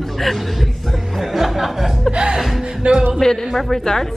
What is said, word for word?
Wil je dit maar voor je taart?